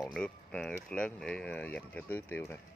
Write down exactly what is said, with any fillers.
hồ nước rất lớn để dành cho tưới tiêu này.